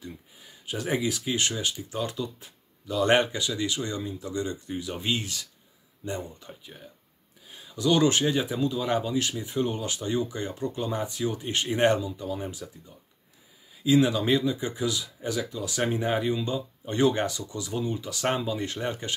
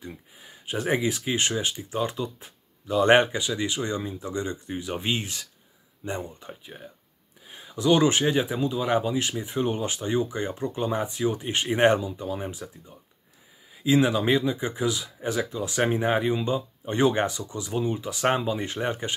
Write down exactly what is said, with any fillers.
lehettünk. És ez egész késő estig tartott, de a lelkesedés olyan, mint a görög tűz, a víz nem oldhatja el. Az orvosi egyetem udvarában ismét fölolvasta Jókai a proklamációt, és én elmondtam a nemzeti dalt. Innen a mérnökökhöz, ezektől a szemináriumba, a jogászokhoz vonult a számban és lelkesedés,